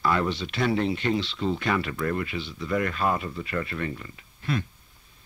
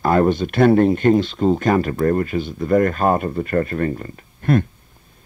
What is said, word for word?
I was attending King's School, Canterbury, which is at the very heart of the Church of England. Hmm.